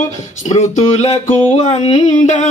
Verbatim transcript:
స్మృతులకు అండ